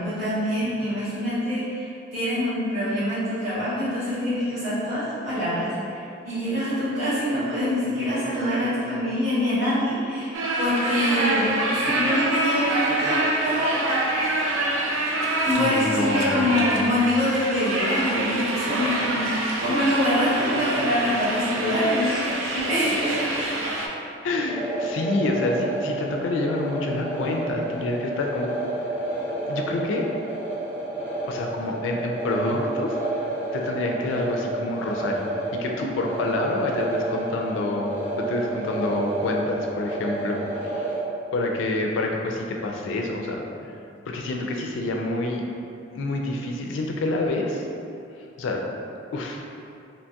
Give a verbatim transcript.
O también, imagínate, tienen un problema en tu trabajo, entonces tienes que usar todas tus palabras y llegas a tu casa y no puedes ni siquiera saludar a tu familia ni a nadie porque simplemente ya hablaste todas las palabras. Igual eso sería como motivo de pelea entre las personas, como, ¿cómo no guardaste una palabra para saludarme? Sí, o sea, sí, sí te tocaría llevarlo mucho en la cuenta, tendrías que estar como, yo creo que, o sea, como en, en productos, te tendrían que dar algo así como un rosario y que tú por palabra vayas descontando, vete descontando cuentas, por ejemplo, para que, para que pues sí te pase eso, o sea, porque siento que sí sería muy, muy difícil, siento que a la vez, o sea, uff.